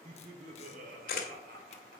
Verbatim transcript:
(no speech)